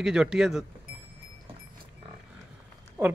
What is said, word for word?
की जोटी है और